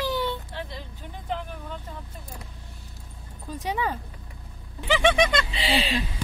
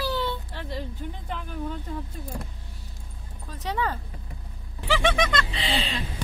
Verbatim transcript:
খুলছে না।